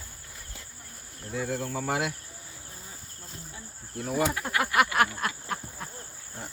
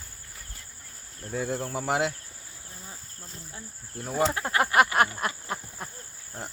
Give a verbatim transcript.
Dede tong mama deh. Kinuwa.